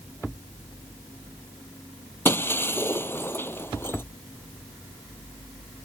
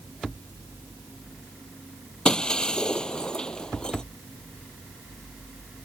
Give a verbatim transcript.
(no speech)